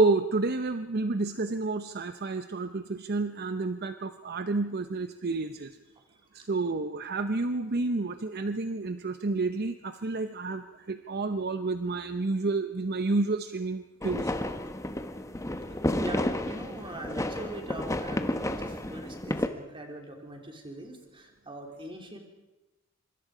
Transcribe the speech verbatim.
So today we will be discussing about sci-fi, historical fiction, and the impact of art in personal experiences. So, have you been watching anything interesting lately? I feel like I have hit all wall with my usual with my usual streaming picks. Yeah, you know, uh, last time we talked, I just finished this incredible documentary series about ancient